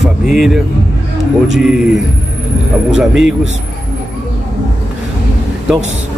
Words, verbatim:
família ou de alguns amigos. Então